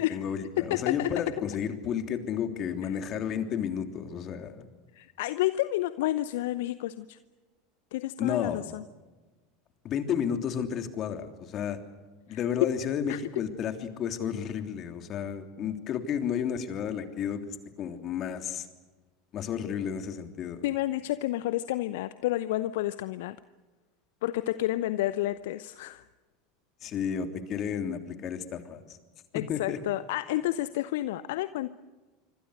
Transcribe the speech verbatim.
tengo ahorita. O sea, yo para conseguir pulque tengo que manejar veinte minutos. O sea, Ay, veinte minutos. Bueno, Ciudad de México es mucho. Tienes toda la razón. no, veinte minutos son tres cuadras. O sea, de verdad, en Ciudad de México el tráfico es horrible. O sea, mm, creo que no hay una ciudad a la que he ido que esté como más, más horrible en ese sentido. Sí me han dicho que mejor es caminar, pero igual no puedes caminar porque te quieren vender lentes. Sí, o te quieren aplicar estafas. Exacto. Ah, entonces te fui, ¿no? Haz de cuenta.